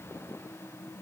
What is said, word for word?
(no speech)